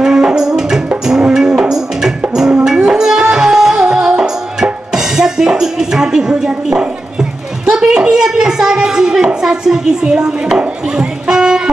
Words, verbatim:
जब बेटी की शादी हो जाती है तो बेटी अपने सारा जीवन सासू की सेवा में करती है।